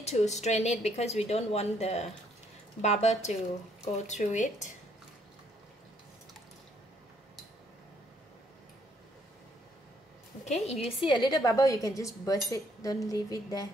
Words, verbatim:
to strain it because we don't want the bubble to go through it. Okay, if you see a little bubble, you can just burst it. Don't leave it there.